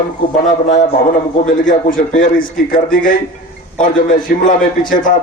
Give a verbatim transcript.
को बना बनाया भवन हमको मिल गया, कुछ रिपेयर इसकी कर दी गई। और जो मैं शिमला में पीछे था